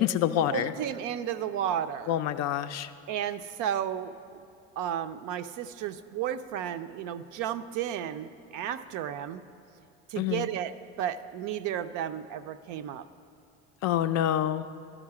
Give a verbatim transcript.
Into the water. Pulled him into the water. Oh my gosh. And so um, my sister's boyfriend, you know, jumped in after him to get Mhm. it, but neither of them ever came up. Oh no.